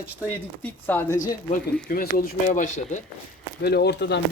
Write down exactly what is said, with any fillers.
Çıtayı diktik sadece. Bakın kümes oluşmaya başladı. Böyle ortadan